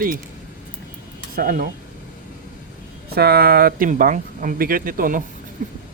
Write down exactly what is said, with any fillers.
sa ano sa timbang. Ang bigat nito, no?